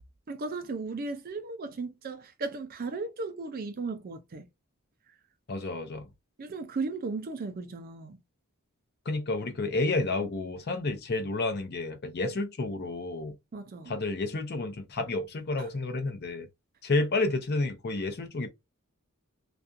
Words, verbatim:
그러니까 사실 우리의 쓸모가 진짜 그러니까 좀 다른 쪽으로 이동할 것 같아. 맞아, 맞아. 요즘 그림도 엄청 잘 그리잖아. 그니까 우리 그 에이아이 나오고 사람들이 제일 놀라는 게 약간 예술 쪽으로 맞아. 다들 예술 쪽은 좀 답이 없을 거라고 생각을 했는데 제일 빨리 대체되는 게 거의 예술 쪽이